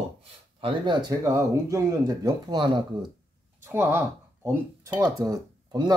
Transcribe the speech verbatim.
다름이야 제가 웅정료 이제 명품 하나 그 청아 범 청아 저 범람